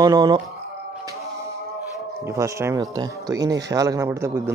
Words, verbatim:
no no ये first time ही होता है तो इन्हें ख्याल रखना पड़ता है कोई